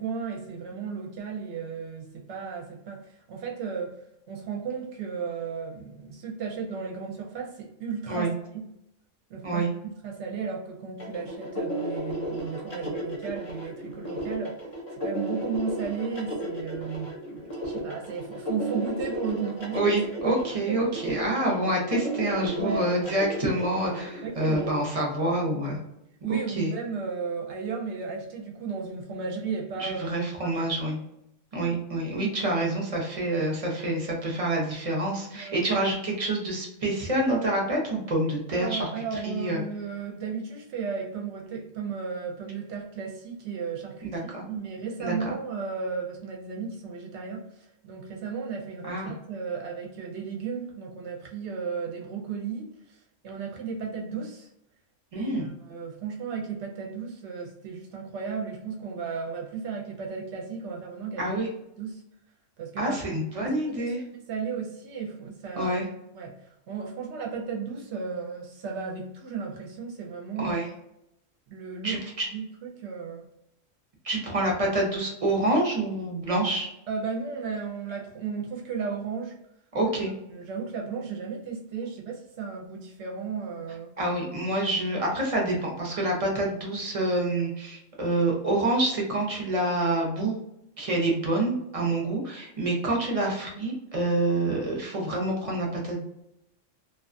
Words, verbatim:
coin et c'est vraiment local et euh, c'est pas, c'est pas... En fait, euh, on se rend compte que euh, ceux que tu achètes dans les grandes surfaces, c'est ultra Oui, salé. Le fromage oui, est ultra salé, alors que quand tu l'achètes dans les, dans les fromageries locales, les tricot locales, c'est quand même beaucoup moins salé. C'est, euh, je sais pas, c'est, faut, faut, faut goûter pour le comprendre. oui, ok, ok. Ah, bon, à tester un jour Ouais, euh, directement euh, exactement. bah, en Savoie ou... euh, Oui, ok, ou même euh, ailleurs, mais acheter du coup dans une fromagerie et pas du euh, vrai par fromage, oui. Oui, oui, oui, tu as raison, ça fait, euh, ça fait, ça peut faire la différence. Et tu Ouais. rajoutes quelque chose de spécial dans tes raclettes ou pommes de terre, Non, alors charcuterie, euh, euh, d'habitude je fais avec pommes, rete- pommes, euh, pommes de terre classiques et euh, charcuterie, d'accord, mais récemment, d'accord. euh, parce qu'on a des amis qui sont végétariens, donc récemment on a fait une Ah, raclette euh, avec euh, des légumes, donc on a pris euh, des brocolis et on a pris des patates douces. Et hmm, euh, franchement avec les patates douces euh, c'était juste incroyable et je pense qu'on va, on va plus faire avec les patates classiques, on va faire maintenant qu'avec ah les oui, patates douces. Parce que ah, c'est une pareil, bonne c'est très idée. sucré-salé aussi et faut- ça, Ouais, ouais. En- franchement, la patate douce, euh, ça va avec tout, j'ai l'impression. C'est vraiment euh, ouais. le, Tu, le, tu, le truc. euh, tu prends la patate douce orange ou blanche? Euh, bah nous, on, a- on, la tr- on trouve que la orange. Euh, Ok. J'avoue que la blanche, j'ai jamais testé. Je sais pas si ça a un goût différent. euh. Ah oui, moi je. Après, ça dépend parce que la patate douce euh, euh, orange, c'est quand tu la bous qu'elle est bonne à mon goût, mais quand tu la frites, il faut vraiment prendre la patate